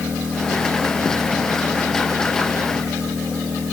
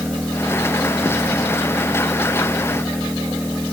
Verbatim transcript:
(no speech)